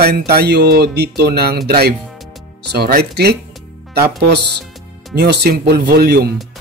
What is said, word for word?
time tayo dito ng drive. So right click, tapos new simple volume.